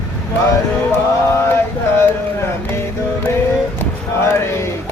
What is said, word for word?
வருவாய் தருணமிதுவே அழை